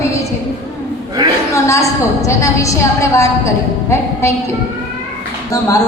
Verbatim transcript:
નાસ્તો જેના વિશે આપણે વાત કરી. Thank you.